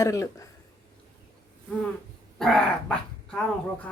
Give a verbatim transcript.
కారం